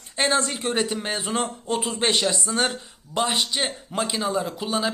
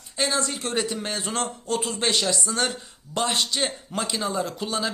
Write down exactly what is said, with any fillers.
En az ilköğretim mezunu, otuz beş yaş sınır, başçı makinaları kullanabilir.